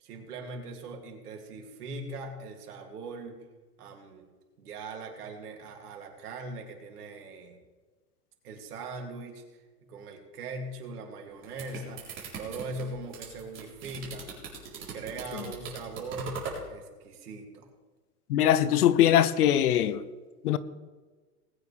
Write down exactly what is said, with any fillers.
Simplemente eso intensifica el sabor am, ya a la carne, a, a la carne que tiene el sándwich, con el ketchup, la mayonesa, todo eso como que se unifica y crea un sabor exquisito. Mira, si tú supieras que, bueno,